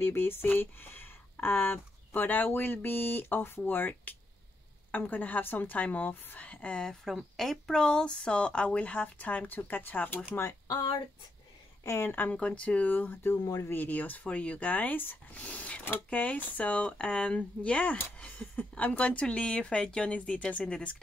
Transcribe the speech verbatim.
pretty busy, uh, but I will be off work. I'm gonna have some time off uh, from April, so I will have time to catch up with my art, and I'm going to do more videos for you guys. Okay, so um yeah, I'm going to leave uh, Johnny's details in the description.